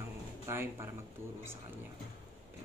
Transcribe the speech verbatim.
time para magturo sa kanya.